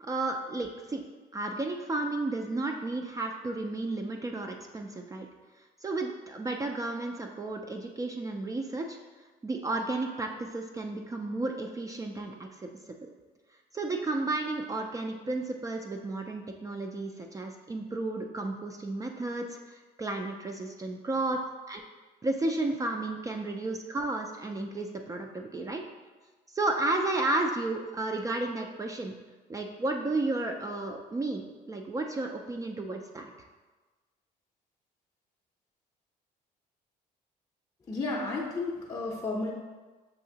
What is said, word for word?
Uh, like, see, organic farming does not need have to remain limited or expensive, right? So, with better government support, education, and research, the organic practices can become more efficient and accessible. So, the combining organic principles with modern technologies such as improved composting methods, climate resistant crops, and precision farming can reduce cost and increase the productivity, right? So, as I asked you uh, regarding that question, like what do your uh, mean? Like, what's your opinion towards that? Yeah, I think uh, formal